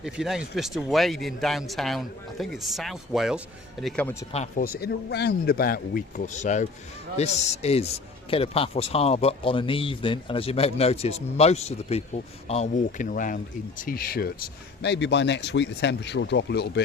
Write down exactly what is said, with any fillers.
If your name's Mister Wade in downtown, I think it's South Wales, and you're coming to Paphos in around about a week or so, this is Cerrig Paphos Harbour on an evening, and as you may have noticed, most of the people are walking around in t-shirts. Maybe by next week the temperature will drop a little bit.